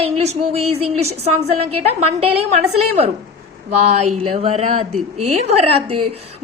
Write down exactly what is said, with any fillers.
English movies English songs எல்லாம் கேட்டா மண்டேலையும் மனசுலயும் வரும், வாயில வராது. ஏன் வராது?